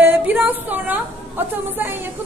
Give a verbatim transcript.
Biraz sonra atamıza en yakın